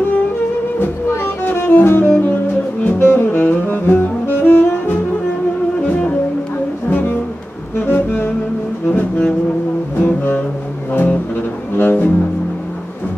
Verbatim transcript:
(no speech)